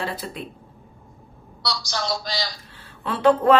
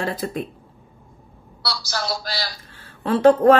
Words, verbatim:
raceti. Sanggup, sanggup, ayam. Untuk uang